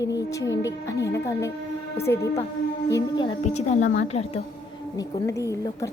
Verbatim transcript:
దీన్ని ఇచ్చేయండి అని వెనకాలనే వసే దీప, ఎందుకు అలా పిచ్చిదానిలా మాట్లాడుతావు? నీకున్నది ఇల్లు ఒక్కరు